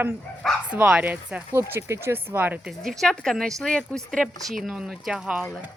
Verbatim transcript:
сваряться. Хлопчики, що сваритесь? Дівчатка знайшли якусь тряпчину, ну, тягали.